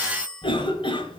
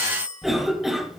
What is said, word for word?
(no speech)